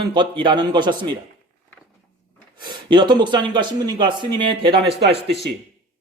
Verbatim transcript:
것이라는 것이었습니다. 이렇듯 목사님과 신부님과 스님의 대담에 수다하시듯이